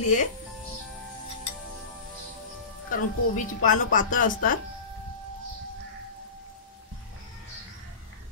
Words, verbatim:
लिए, कारण कोबीची पानं पातळ असतात.